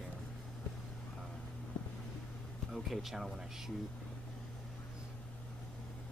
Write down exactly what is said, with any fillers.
uh, okay channel when I shoot.